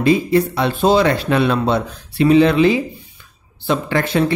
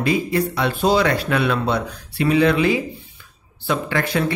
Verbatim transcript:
D is also a rational number. Similarly, subtraction